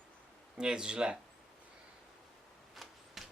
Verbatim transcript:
Nie jest źle.